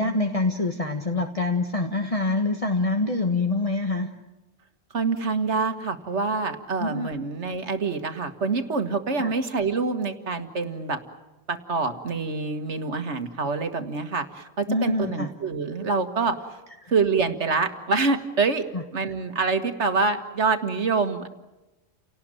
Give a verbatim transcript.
ยากในการสื่อสารสำหรับการสั่งอาหารหรือสั่งน้ำดื่มมีบ้างไหมอะคะค่อนข้างยากค่ะเพราะว่าเอ่อเหมือนในอดีตอะค่ะคนญี่ปุ่นเขาก็ยังไม่ใช้รูปในการเป็นแบบประกอบในเมนูอาหารเขาอะไรแบบเนี้ยค่ะเขาจะเป็นตัวหนังสืค่ะอเราก็คือเรียนไปแล้วว่าเฮ้ยค่ะมันอะไรที่แปลว่ายอดนิยม